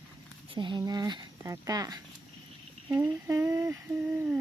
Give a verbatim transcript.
ใส่ให้หน้าตากะ